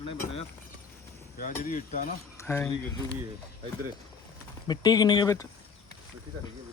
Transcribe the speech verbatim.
ਬਣਿਆ ਪਿਆ ਜਿਹੜੀ ਇੱਟਾਂ ਨਾ ਹੈ गिर जूगी इधर मिट्टी किन्नी के ਵਿੱਚ ਮਿੱਟੀ ਤਾਂ ਹੈਗੀ